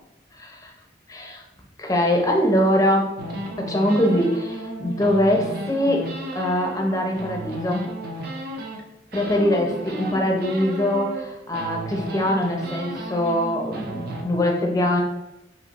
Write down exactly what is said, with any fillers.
Ok, allora facciamo così. Dovessi uh, andare in paradiso, preferiresti un paradiso uh, cristiano, nel senso nuvolette bianche,